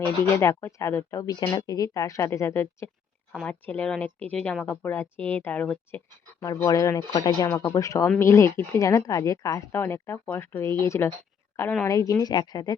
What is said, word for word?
এদিকে দেখো চাদরটাও বিছানার কেজি, তার সাথে সাথে হচ্ছে আমার ছেলের অনেক কিছু জামা কাপড় আছে, তার হচ্ছে আমার বরের অনেক কটা জামা কাপড়, সব মিলে কিন্তু জানো তো আজকে কাজটা অনেকটা কষ্ট হয়ে গিয়েছিল, কারণ অনেক জিনিস একসাথে